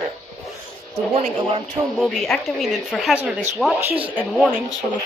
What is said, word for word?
The warning alarm tone will be activated for hazardous watches and warnings for the